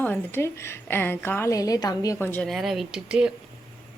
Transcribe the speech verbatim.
வந்துட்டு காலையிலே தம்பியை கொஞ்சம் நேரம் விட்டுட்டு